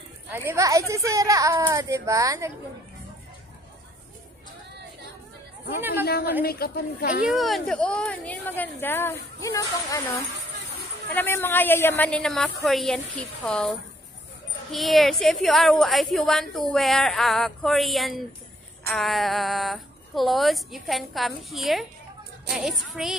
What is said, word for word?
Ah, di ba? Ay, si Sarah, oh, di ba? Nag... Oh, kailangan make-upan ka. Ayun, doon. Yun maganda. Yun o, pang ano. Alam mo yung mga yayamanin ng mga Korean people. Here. So, if you are, if you want to wear uh, Korean uh, clothes, you can come here. And it's free.